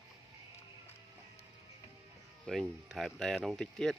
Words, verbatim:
mình thải đè nông tích tiết